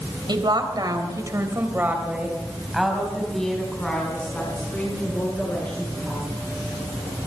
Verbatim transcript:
A block down, to turn from Broadway, out of the theater crowd, the Sutter Street in both directions.